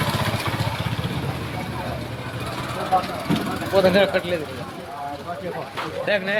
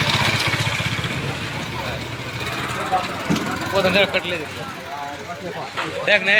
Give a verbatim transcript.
કટલે દેખ ને